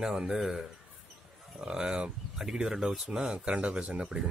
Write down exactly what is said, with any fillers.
நான் வந்து அடிக்கடி வர டவுட்ஸ்னா கரண்ட் அஃபேர்ஸ் என்ன படிக்கணும்